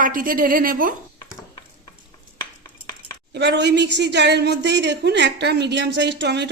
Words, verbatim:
বাটিতে ঢেলে নেব। এবার ওই মিক্সির জারের মধ্যেই দেখুন একটা মিডিয়াম সাইজ টমেটো